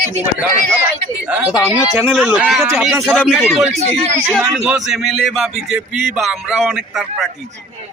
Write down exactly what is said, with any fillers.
আমিও চ্যানেলের লোক, ঠিক আছে, আপনার সাথে আপনি বলছি সুমন ঘোষ এমএলএ বা বিজেপি বা আমরা অনেক তার পার্টি